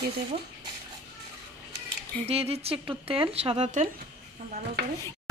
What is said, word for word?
দিয়ে দেবো, দিয়ে দিচ্ছি একটু তেল, সাদা তেল ভালো করে।